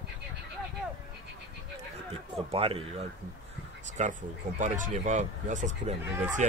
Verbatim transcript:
Compare, ia, scarful, compare cineva, asta spuneam, bogăția